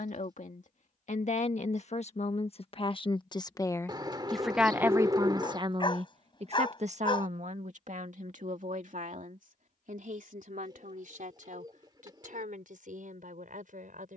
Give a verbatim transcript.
unopened, and then, in the first moments of passionate despair, he forgot every promise to Emily, except the solemn one which bound him to avoid violence, and hastened to Montoni's chateau, determined to see him by whatever other